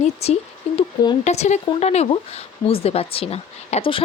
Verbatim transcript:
নিচ্ছি, কিন্তু কোনটা ছেড়ে কোনটা নেব বুঝতে পারছি না। এত